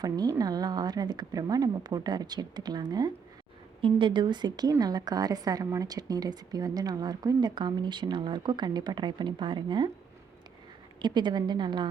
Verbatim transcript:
பண்ணி நல்லா ஆறுனதுக்கப்புறமா நம்ம போட்டு அரைச்சி எடுத்துக்கலாங்க. இந்த தோசைக்கு நல்ல காரசாரமான சட்னி ரெசிபி வந்து நல்லாயிருக்கும். இந்த காம்பினேஷன் நல்லாயிருக்கும். கண்டிப்பாக ட்ரை பண்ணி பாருங்கள். இப்போ இதை வந்து நல்லா